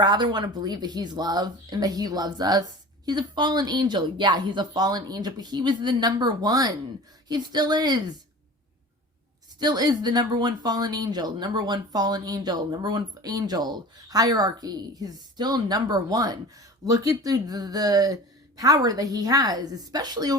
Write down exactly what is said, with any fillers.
rather want to believe that he's love and that he loves us. He's a fallen angel. Yeah, he's a fallen angel, but he was the number one. He still is. Still is the number one fallen angel. Number one fallen angel. Number one angel. Hierarchy. He's still number one. Look at the, the, the power that he has, especially over